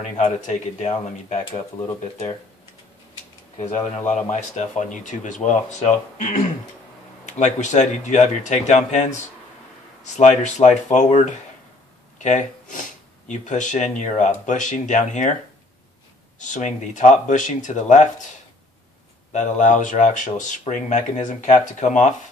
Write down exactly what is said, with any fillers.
Learning how to take it down. Let me back up a little bit there, because I learned a lot of my stuff on YouTube as well. So like we said, you do have your takedown pins. Slider slide forward. Okay, you push in your uh, bushing down here, swing the top bushing to the left. That allows your actual spring mechanism cap to come off.